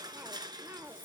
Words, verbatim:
(no speech)